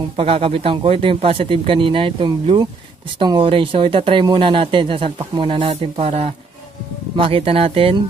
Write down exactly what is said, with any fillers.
pagkakabitan ko. Ito yung positive kanina, itong blue, tapos itong orange. So itatry muna natin, sasalpak muna natin para makita natin